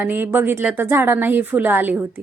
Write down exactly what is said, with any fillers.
आणि बघितलं तर झाडांनाही फुलं आली होती.